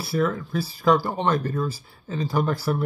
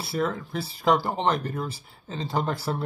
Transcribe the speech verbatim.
share, and please subscribe to all my videos, and until next time.